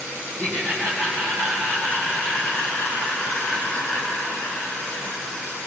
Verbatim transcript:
(no speech)